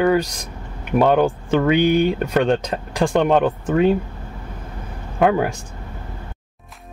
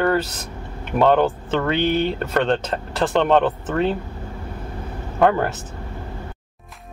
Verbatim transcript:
Model three for the Tesla Model three armrest.